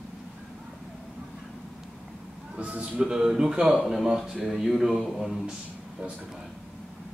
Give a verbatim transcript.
Das ist Luca und er macht Judo und Basketball.